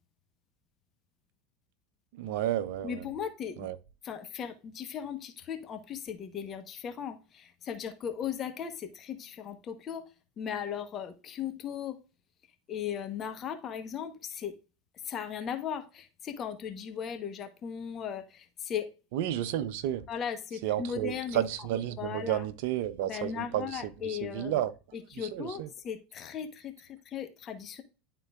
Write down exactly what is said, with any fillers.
Ouais, ouais, Mais ouais. pour moi, t'es... Ouais. enfin, faire différents petits trucs, en plus, c'est des délires différents. Ça veut dire que Osaka, c'est très différent de Tokyo, mais alors euh, Kyoto et euh, Nara, par exemple, c'est ça n'a rien à voir. Tu sais, quand on te dit, ouais, le Japon, euh, c'est Oui, je sais, je sais. voilà, c'est C'est plus entre moderne, et cetera. traditionnalisme et Voilà. modernité, bah, ça Ben, vient pas Nara de ces, de ces et, euh, villes-là. et Je sais, je Kyoto, sais. c'est très, très, très, très traditionnel.